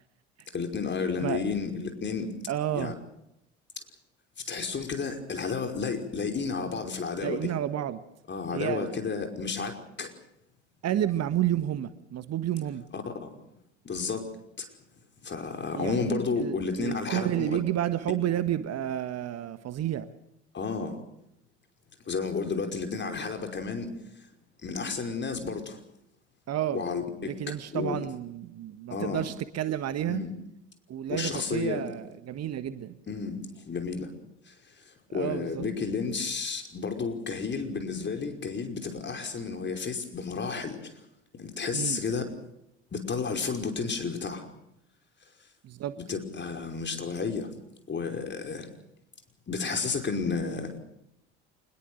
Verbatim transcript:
الاتنين ف ايرلنديين الاتنين. اه يعني تحسهم كده العداوة لاي- لايقين على بعض في العداوة لايقين دي. على بعض. اه عداوة هي كده مش عك. قالب معمول ليهم هما، مصبوب ليهم هما. اه بالظبط. فعموما يعني برضو ال- والاتنين على الكره اللي بيجي حالهم. بعد حب ده بيبقى فظيع. اه وزي ما بقول دلوقتي الاتنين على الحلبة كمان من احسن الناس برضو. اه وعلى بيكي المايك لينش طبعا و... ما تقدرش اه تتكلم عليها، ولاعيبة شخصية والشخصية. جميلة جدا. مم. جميلة. اه بالظبط. وبيكي لينش برضو كهيل بالنسبة لي، كهيل بتبقى أحسن من وهي فيس بمراحل. يعني تحس امم كده بتطلع الفول بوتنشال بتاعها. بالظبط. بتبقى مش طبيعية، وبتحسسك إن